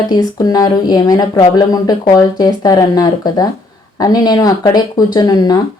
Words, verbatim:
తీసుకున్నారు, ఏమైనా ప్రాబ్లం ఉంటే కాల్ చేస్తారన్నారు కదా అని నేను అక్కడే కూర్చొని ఉన్నా.